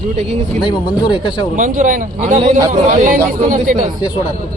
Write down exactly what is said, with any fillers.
नाही मंजूर आहे कशावर मंजूर आहे ना ऑनलाईन दिसतो ना स्टेटस ते सोडा